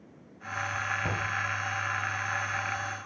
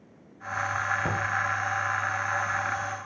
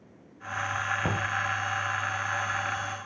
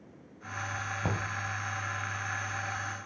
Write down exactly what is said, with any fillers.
(no speech)